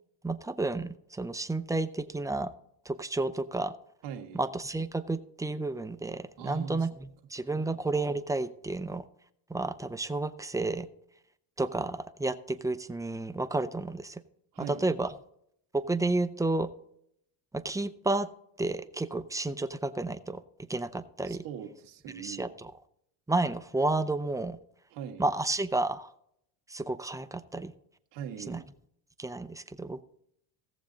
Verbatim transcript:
まあ、多分、その身体的な特徴とか、はい。まあ、あと性格っていう部分で、なんああ、となく性自分がこれやりたいっていうのは、多分小学生とかやっていくうちに分かると思うんですよ。まあ、格。はい。例えば、僕で言うと、まあ、キーパーって結構身長高くないといけなかったりそうですよするし、あね。と、前のフォワードも、はい。まあ、足がすごく速かったりはい。しなきゃいけないんですけど、